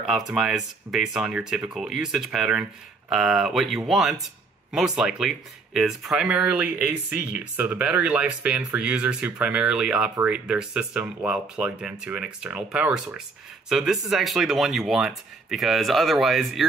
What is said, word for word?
optimized based on your typical usage pattern. Uh, what you want, most likely, is primarily A C use. So the battery lifespan for users who primarily operate their system while plugged into an external power source. So this is actually the one you want, because otherwise you're